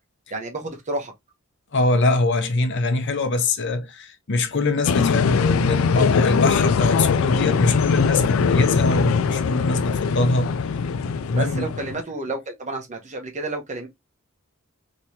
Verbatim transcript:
يعني باخد اقتراحك. اه لا، هو شاهين اغانيه حلوه، بس آه، مش كل الناس بتحبه، لان برضه البحه بتاعت صوته ديت مش كل الناس بتميزها ومش كل الناس بتفضلها. بس لو تمام. كلماته، لو ك- طبعا انا ما سمعتوش قبل كده، لو كلماته